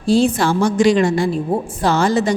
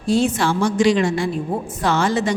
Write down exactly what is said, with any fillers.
ಈ ಸಾಮಗ್ರಿಗಳನ್ನು ನೀವು ಸಾಲದ